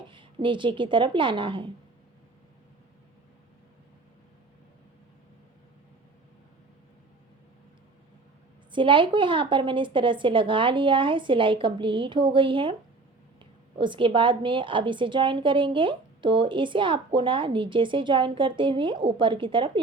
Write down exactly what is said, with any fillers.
नीचे की तरफ लाना है। सिलाई को यहाँ पर मैंने इस तरह से लगा लिया है। सिलाई कंप्लीट हो गई है। उसके बाद में अब इसे जॉइन करेंगे, तो इसे आपको ना नीचे से जॉइन करते हुए ऊपर की तरफ